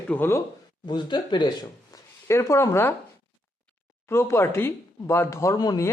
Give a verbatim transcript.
একটু হলো বুঝতে পেরেছো। এরপর আমরা প্রপার্টি বা ধর্ম নিয়ে